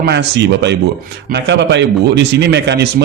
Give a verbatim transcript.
Masih Bapak Ibu. Maka Bapak Ibu, di sini mekanisme